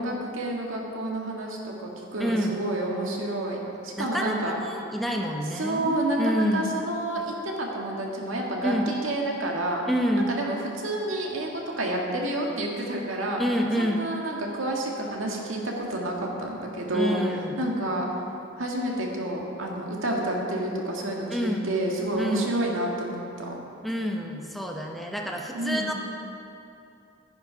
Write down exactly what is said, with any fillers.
学系の学校の話とか聞くのすごい面白い、うん、しかもなかなかいないもんね。そうなかなかその、うん、行ってた友達もやっぱ楽器系だから、うん、なんかでも普通に英語とかやってるよって言ってたから、うんうん、そんななんか詳しく話聞いたことなかったんだけど、うん、なんか初めて今日あの歌歌ってるとかそういうの聞いて、うん、すごい面白いなと思った。うん、うん、そうだね。だから普通の、うん